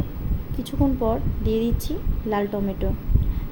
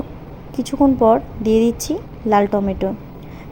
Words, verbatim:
কিছুক্ষণ পর দিয়ে দিচ্ছি লাল টমেটো।